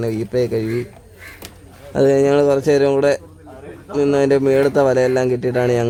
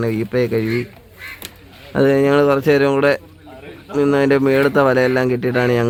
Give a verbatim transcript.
ഈപ്പയെ കഴുകി അത് കഴിഞ്ഞ് ഞങ്ങൾ കുറച്ച് നേരം കൂടെ നിന്ന് അതിൻ്റെ മേളത്തെ വലയെല്ലാം കിട്ടിയിട്ടാണ് ഞങ്ങൾ